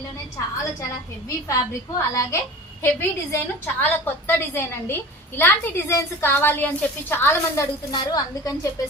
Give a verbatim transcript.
ఇలానే చాలా చాలా హెవీ ఫ్యాబ్రిక్, అలాగే హెవీ డిజైన్, చాలా కొత్త డిజైన్ అండి. ఇలాంటి డిజైన్స్ కావాలి అని చెప్పి చాలా మంది అడుగుతున్నారు, అందుకని చెప్పేసి